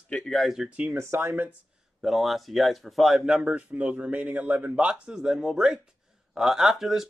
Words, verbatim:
get you guys your team assignments. Then I'll ask you guys for five numbers from those remaining eleven boxes. Then we'll break. Uh, after this